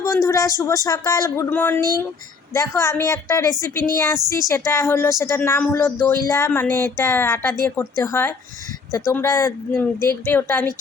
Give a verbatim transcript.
বন্ধুরা শুভ সকাল, good morning. দেখো আমি একটা রেসিপি নিয়ে আসছি, সেটা হলো সেটার নাম হলো দইলা, মানে এটা আটা দিয়ে করতে হয়। তো তোমরা দেখবে ওটা আমি